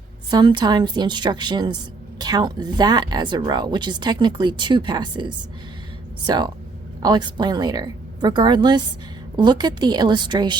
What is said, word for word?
Sometimes the instructions count that as a row, which is technically two passes. So I'll explain later. Regardless, look at the illustration